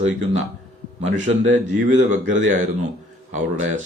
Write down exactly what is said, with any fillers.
പ്രസവിക്കുന്ന മനുഷ്യന്റെ ജീവിത വ്യഗ്രതയായിരുന്നു അവരുടെ